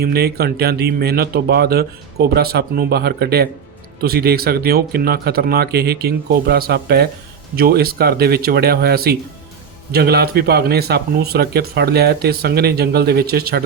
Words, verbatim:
Team ਨੇ ਘੰਟਿਆਂ ਦੀ ਮਿਹਨਤ ਤੋਂ ਬਾਅਦ ਕੋਬਰਾ ਸੱਪ ਨੂੰ ਬਾਹਰ ਕੱਢਿਆ। ਤੁਸੀਂ ਦੇਖ ਸਕਦੇ ਹੋ ਕਿੰਨਾ ਖਤਰਨਾਕ ਇਹ ਕਿੰਗ ਕੋਬਰਾ ਸੱਪ ਹੈ ਜੋ ਇਸ ਘਰ ਦੇ ਵਿੱਚ ਵੜਿਆ ਹੋਇਆ ਸੀ। ਜੰਗਲਾਤ ਵਿਭਾਗ ਨੇ ਸੱਪ ਨੂੰ ਸੁਰੱਖਿਅਤ ਫੜ ਲਿਆ ਤੇ ਸੰਘਣੇ ਜੰਗਲ ਦੇ ਵਿੱਚ ਛੱਡ